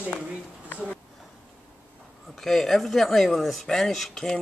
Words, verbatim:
Okay, evidently when the Spanish came